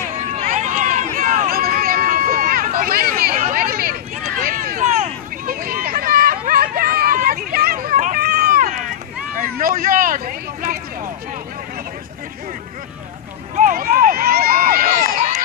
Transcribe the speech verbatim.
No yards. Go, go.